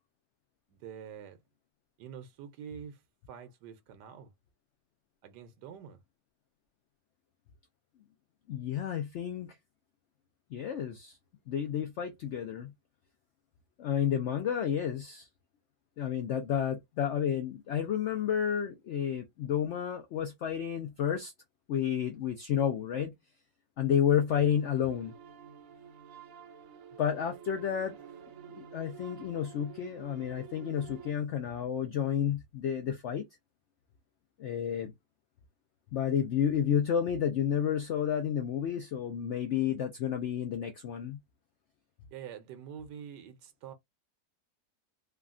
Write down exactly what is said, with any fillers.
that Inosuke fights with Kanao against Doma. Yeah, I think yes. They they fight together. Uh, in the manga, yes. I mean that that, that I mean I remember uh, Doma was fighting first with with Shinobu, right? And they were fighting alone. But after that, I think Inosuke. I mean, I think Inosuke and Kanao joined the the fight. Uh, but if you if you tell me that you never saw that in the movie, so maybe that's gonna be in the next one. Yeah, yeah, the movie it starts